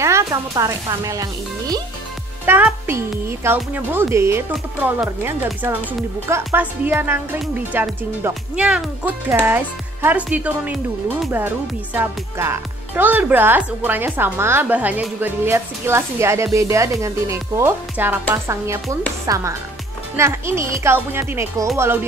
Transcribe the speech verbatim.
Ya, kamu tarik panel yang ini. Tapi kalau punya Bolde, tutup rollernya nggak bisa langsung dibuka pas dia nangkring di charging dock. Nyangkut guys, harus diturunin dulu baru bisa buka. Roller brush ukurannya sama, bahannya juga dilihat sekilas nggak ada beda dengan Tineco. Cara pasangnya pun sama. Nah ini kalau punya Tineco, walau dia